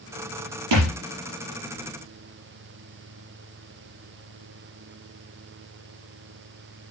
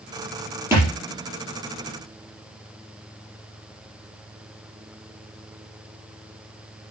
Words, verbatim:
(no speech)